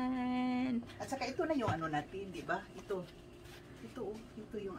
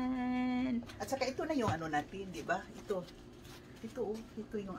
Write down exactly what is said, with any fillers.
At saka ito na yung ano natin, di ba? Ito. Ito, ito yung